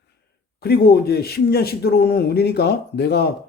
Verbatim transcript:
그리고 이제 십 년씩 들어오는 운이니까 내가